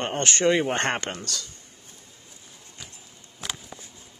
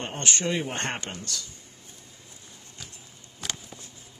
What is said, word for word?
I'll show you what happens.